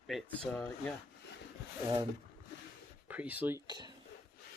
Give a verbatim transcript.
it's uh, yeah, um, pretty sleek.